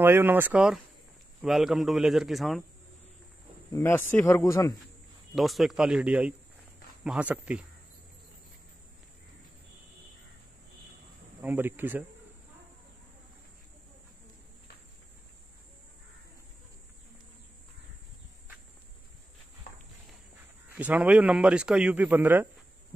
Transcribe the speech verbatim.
भाइयों नमस्कार, welcome to villager किसान। मैसी फर्गूसन दो सौ इकतालीस डी आई महाशक्ति नवंबर इक्कीस है। किसान भाइयों नंबर इसका यूपी पंद्रह